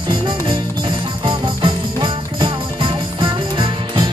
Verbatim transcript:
(no speech)